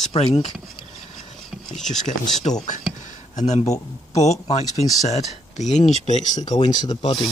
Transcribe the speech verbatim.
spring, it's just getting stuck. And then, but, but like it's been said, the hinge bits that go into the body